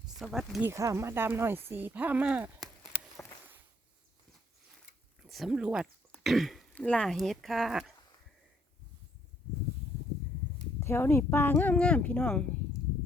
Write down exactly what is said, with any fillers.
สวัสดีค่ะมาดามหน่อยสีผ้ามาสำรวจ ล่าเห็ดค่ะแถวนี้ปลางามๆพี่น้อง